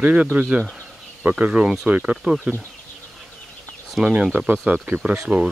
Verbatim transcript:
Привет, друзья! Покажу вам свой картофель. С момента посадки прошло уже